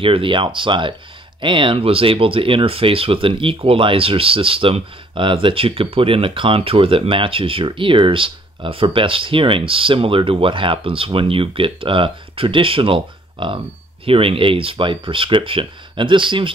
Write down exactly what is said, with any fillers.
hear the outside, and was able to interface with an equalizer system uh, that you could put in a contour that matches your ears uh, for best hearing, similar to what happens when you get uh, traditional um, hearing aids by prescription. And this seems